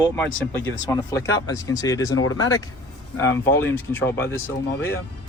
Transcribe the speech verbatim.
Sport mode, simply give this one a flick up. As you can see, it is an automatic. Um, volume's controlled by this little knob here.